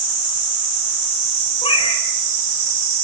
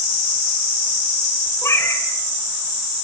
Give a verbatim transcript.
(no speech)